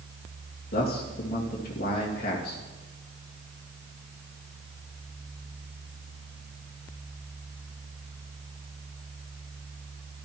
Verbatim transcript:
Thus, the month of July passed.